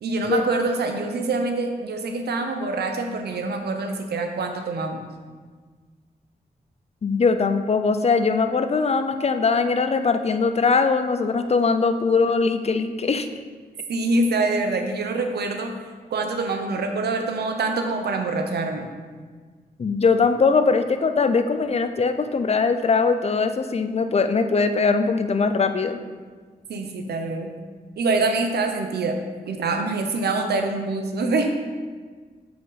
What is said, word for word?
Y yo no me acuerdo, o sea, yo sinceramente, yo sé que estábamos borrachas porque yo no me acuerdo ni siquiera cuánto tomamos. Yo tampoco, o sea, yo me acuerdo nada más que andaban era repartiendo tragos, nosotros tomando puro lique, lique. Sí, o sea, de verdad que yo no recuerdo cuánto tomamos, no recuerdo haber tomado tanto como para emborracharme. Yo tampoco, pero es que co- tal vez como yo no estoy acostumbrada al trago y todo eso, sí me puede, me puede pegar un poquito más rápido. Sí, sí, tal vez. Igual yo también estaba sentida, y estaba, ay, si me va a montar en un bus, no sé.